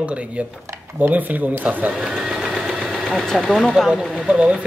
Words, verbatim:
करेगी अब bobbin fill को साथ साथ। अच्छा दोनों काम ऊपर बॉबिन